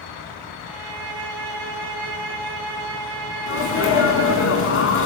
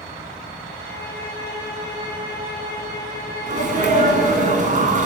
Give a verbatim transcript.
(no speech)